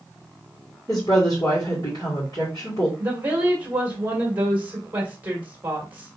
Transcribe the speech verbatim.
His brother's wife had become objectionable. The village was one of those sequestered spots